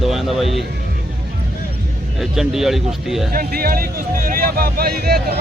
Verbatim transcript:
ਦਵਾਈਆਂ ਦਾ ਬਾਈ ਇਹ ਝੰਡੀ ਵਾਲੀ ਕੁਸ਼ਤੀ ਹੈ ਝੰਡੀ ਵਾਲੀ ਕੁਸ਼ਤੀ ਹੋਈ ਆ ਬਾਬਾ ਜੀ ਦੇ